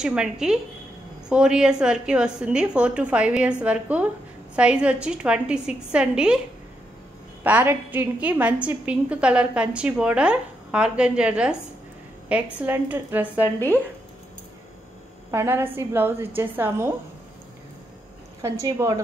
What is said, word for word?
మనకి four years వరకు వస్తుంది, ఫోర్ టు ఫైవ్ ఇయర్స్ వరకు. సైజ్ వచ్చి ట్వంటీ సిక్స్ అండి. ప్యారెట్ గ్రీన్కి మంచి pink colour Kanchi border, organza dress, excellent dress అండి. Banarasi blouse ఇచ్చేసాము, Kanchi border.